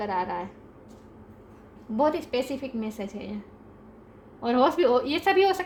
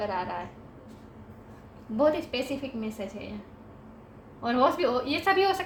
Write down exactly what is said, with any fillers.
करा रहा है, बहुत ही स्पेसिफिक मैसेज है। और हो भी ये सब भी हो सकता